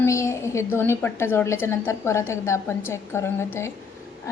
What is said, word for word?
मी हे दोन्ही पट्ट्या जोडल्याच्या नंतर परत एकदा आपण चेक करून घेतोय